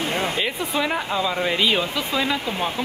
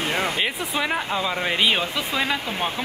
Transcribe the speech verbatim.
Eso suena a barberío, eso suena como a...